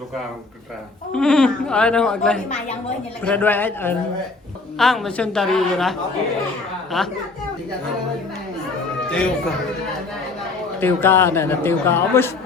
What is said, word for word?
Ano agla? Graduate at ang masyuntari yun na? Ha? Tiyo ka. Tiyo ka na, tiyo ka. Abos